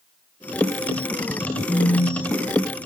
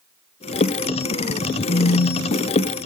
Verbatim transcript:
(no speech)